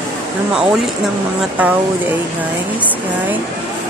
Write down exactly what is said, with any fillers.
na mauli ng mga tao di ay guys, kay